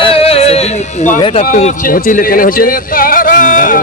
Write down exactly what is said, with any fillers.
সেদিন ইনভার্টারটা ঘুচিলে কেন হয়েছে